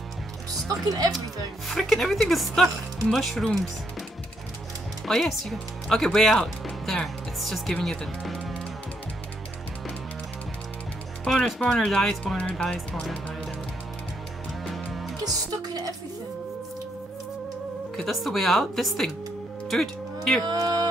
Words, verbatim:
I'm stuck in everything. Freaking everything is stuck. Mushrooms. Oh yes, you can. Okay, way out. There. It's just giving you the... Spawner, spawner, die, spawner, die, spawner, die, die. I get stuck in everything. Okay, that's the way out. This thing. Dude, here. Uh...